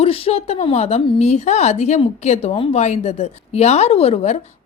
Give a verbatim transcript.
புருஷோத்தம மாதம் மிக அதிக முக்கியத்துவம் வாய்ந்தது. யார் ஒருவர்